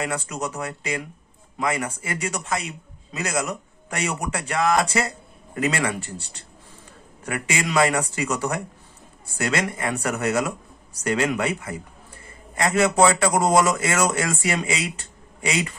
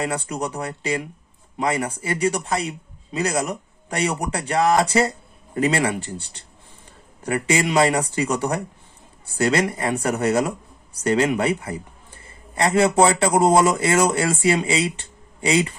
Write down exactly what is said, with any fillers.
Minus two কত হয় ten minus এর যেহেতু ফাইভ মিলে গেল তাই ওপরটা যা আছে রিমেন আনচেঞ্জড, তাহলে টেন মাইনাস থ্রি কত হয় সেভেন, অ্যান্সার হয়ে গেল সেভেন বাই ফাইভ। একইভাবে পরেরটা করবো বলো, এরও এলসিএম এইট, এইট